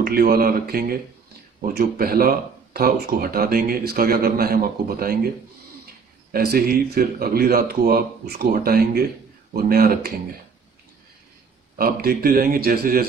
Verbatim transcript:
पोटली वाला रखेंगे और जो पहला था उसको हटा देंगे। इसका क्या करना है हम आपको बताएंगे। ऐसे ही फिर अगली रात को आप उसको हटाएंगे और नया रखेंगे। आप देखते जाएंगे जैसे जैसे